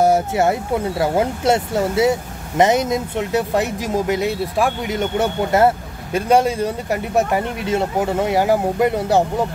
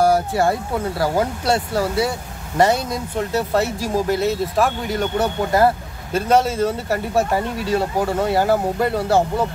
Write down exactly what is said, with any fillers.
ஐஃபோன்ன்ற one ப்ளஸில் வந்து நைன்னு சொல்லிட்டு ஃபைவ் ஜி மொபைலு. இது ஸ்டாக் வீடியோவில் கூட போட்டேன், இருந்தாலும் இது வந்து கண்டிப்பாக தனி வீடியோவில் போடணும். ஏன்னா மொபைல் வந்து அவ்வளோ